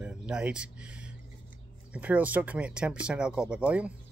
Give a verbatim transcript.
Night. Imperial Stout coming at ten percent alcohol by volume.